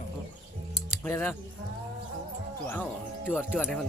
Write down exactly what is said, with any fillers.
เดี๋ยวนะเอาจวดจวดให้มัน